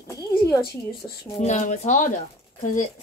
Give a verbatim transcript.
easier to use the small one. No, it's harder because it's